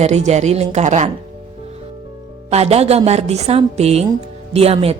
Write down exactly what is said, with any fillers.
jari-jari lingkaran. Pada gambar di samping, diameter